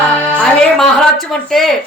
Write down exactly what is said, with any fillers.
అవే మహారాజ్యం అంటే